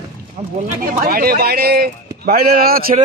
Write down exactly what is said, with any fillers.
বাইরে বাইরে বাইরে ছেড়ে